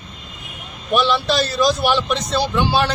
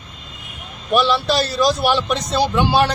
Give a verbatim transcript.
వాళ్ళంతా ఈరోజు వాళ్ళ పరిస్థితి బ్రహ్మాండంగా